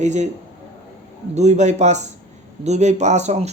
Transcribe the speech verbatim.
এই যে দুই বাই পাঁচ দুই বাই পাঁচ অংশ